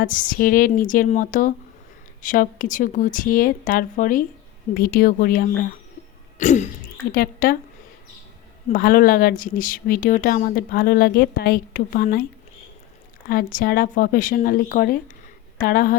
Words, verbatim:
কাজ ছেড়ে নিজের মতো সব কিছু গুছিয়ে তারপরেই ভিডিও করি আমরা। এটা একটা ভালো লাগার জিনিস, ভিডিওটা আমাদের ভালো লাগে তাই একটু বানাই। আর যারা প্রফেশনালি করে তারা